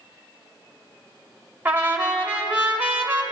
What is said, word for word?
(no speech)